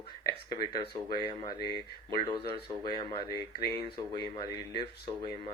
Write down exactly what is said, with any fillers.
excavators हो गए हमारे, बुलडोजर्स हो गए हमारे, क्रेन्स हो गई हमारी, लिफ्ट्स हो गई हमारी,